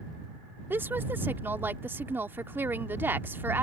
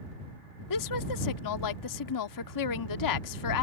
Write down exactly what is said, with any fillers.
This was the signal like the signal for clearing the decks for